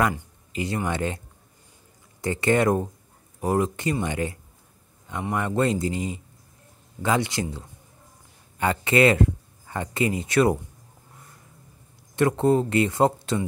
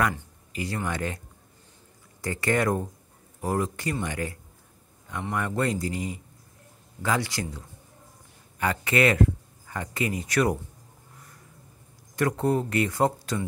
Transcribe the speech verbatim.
ran ijimare tekeru orukimare ama gwendini galchindo aker hakini churu turku gi foktun